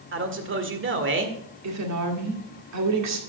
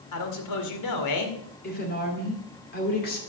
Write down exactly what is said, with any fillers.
I don't suppose you know, eh? If an army, I would expect